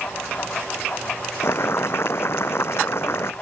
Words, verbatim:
(no speech)